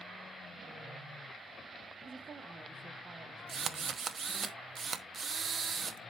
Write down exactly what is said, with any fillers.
Is it four hours so far?